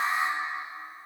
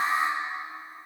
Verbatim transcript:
(no speech)